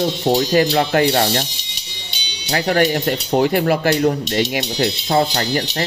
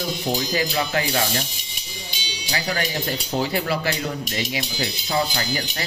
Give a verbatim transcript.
phối thêm loa cây vào nhé. Ngay sau đây em sẽ phối thêm loa cây luôn để anh em có thể so sánh nhận xét.